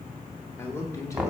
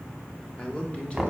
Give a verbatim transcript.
I worked in